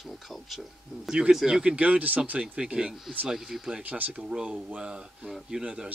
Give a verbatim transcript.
culture. You can yeah. you can go into something thinking yeah. it's like if you play a classical role where right. you know there's